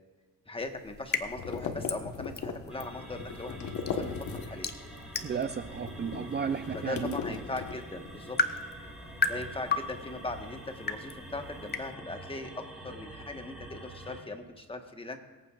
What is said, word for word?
حياتك ما ينفعش يبقى مصدر واحد بس او معتمد في حياتك كلها على مصدر دخل واحد خصوصا في الفتره الحاليه للاسف اه في الاوضاع اللي احنا فيها. فده طبعا هينفعك جدا بالظبط، ده ينفعك جدا فيما بعد ان انت في الوظيفه بتاعتك جنبها تبقى هتلاقي اكتر من حاجه ان انت تقدر تشتغل فيها. ممكن تشتغل فريلانس